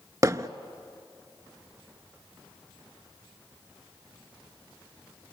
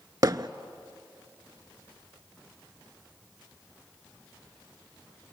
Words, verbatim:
(no speech)